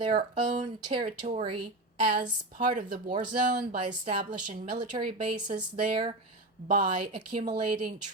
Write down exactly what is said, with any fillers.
their own territory as part of the war zone by establishing military bases there, by accumulating